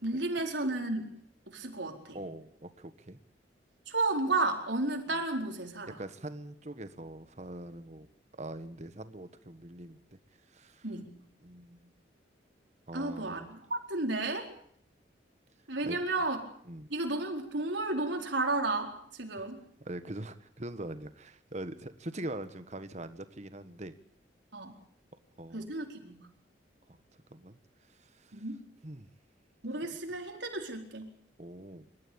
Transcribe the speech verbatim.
밀림에서는 없을 것 같아. 어, 오케이, 오케이. 초원과 어느 다른 곳에 약간 살아. 산 쪽에서 사는 거 아닌데 산도 어떻게 보면 밀림인데. 니, 음, 아, 너 알 것 아, 같은데? 아니, 왜냐면 음, 이거 너무 동물 너무 잘 알아, 지금. 아니 그 정도 그 정도 아니야. 어, 자- 솔직히 말하면 지금 감이 잘 안 잡히긴 하는데. 어, 그래서 어, 생각해봐봐. 어, 잠깐만. 음? 음, 모르겠으면 힌트도 줄게. 오.